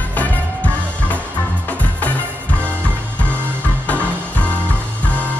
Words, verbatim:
(no speech)